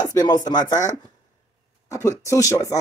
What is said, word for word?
I spend most of my time. I put two shorts on.